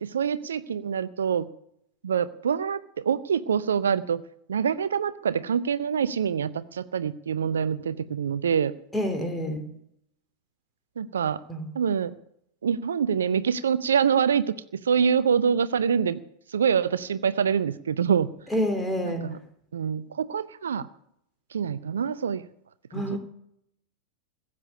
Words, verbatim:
で、そういう地域になると、ぶぶわーって大きい構想があると、流れ弾とかで関係のない市民に当たっちゃったりっていう問題も出てくるので、ええ、ええ。なんか、うん。多分、日本でね、メキシコの治安の悪い時ってそういう報道がされるんで、すごい私心配されるんですけど、えなんか、え、ええ。うん、ここでは起きないかな、そういうのはって感じ。うん。